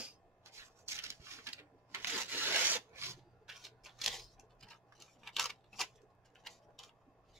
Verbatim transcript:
(no speech)